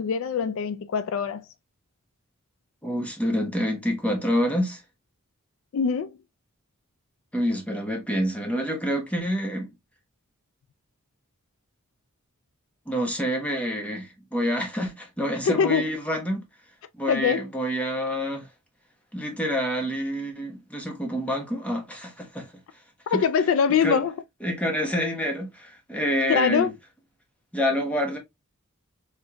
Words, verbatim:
tuviera durante veinticuatro horas. Uy, durante veinticuatro horas. Ujú. Uy, espérame, pienso. No, yo creo que, no sé, me voy a, lo voy a hacer muy random. Voy, Ok. voy a, literal, y desocupo un banco. Ah. Ah, yo pensé lo Y con, mismo. y con ese dinero, eh, Claro. ya lo guardo